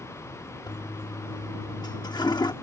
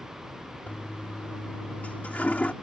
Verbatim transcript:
(no speech)